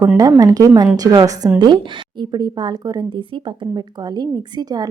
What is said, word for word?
మనకి మంచిగా వస్తుంది. ఇప్పుడు ఈ పాలకూరని తీసి పక్కన పెట్టుకోవాలి. Mixie jar